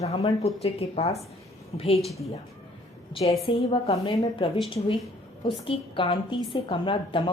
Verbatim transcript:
ब्राह्मण पुत्र के पास भेज दिया। जैसे ही वह कमरे में प्रविष्ट हुई, उसकी कांति से कमरा दमक